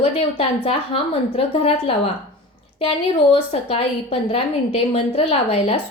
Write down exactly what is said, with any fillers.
देवतांचा हा मंत्र घरात लावा. त्यांनी रोज सकाळी पंधरा मिनिटे मंत्र लावायला